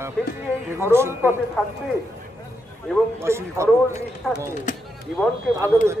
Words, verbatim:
সেটি এই সরল পথে থাকবে এবং সেই সরল বিশ্বাসে জীবনকে ভালোবেসে